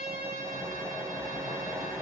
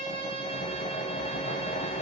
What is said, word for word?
(no speech)